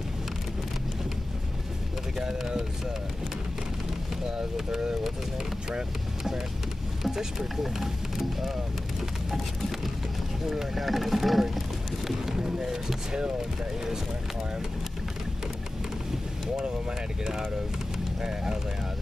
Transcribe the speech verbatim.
The guy that I was, uh, uh, I was with earlier, what's his name? Trent. Trent. It's actually pretty cool. Um, we went down to the quarry, and there's this hill that you just went and climb. One of them I had to get out of. I was like, oh,